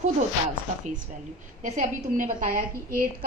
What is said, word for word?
खुद होता है उसका फेस वैल्यू। जैसे अभी तुमने बताया कि एट